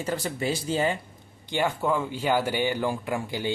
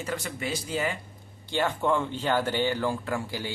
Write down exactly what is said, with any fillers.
तरफ से भेज दिया है कि आपको याद रहे लॉन्ग टर्म के लिए।